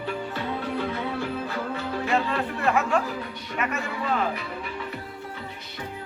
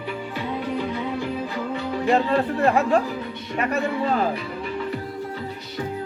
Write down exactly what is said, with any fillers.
হাত ধর টাকা দেবো।